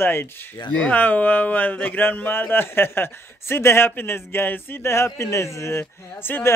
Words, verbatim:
Yeah. Yeah. Wow, wow, wow, the grandmother. See the happiness, guys. See the happiness. See the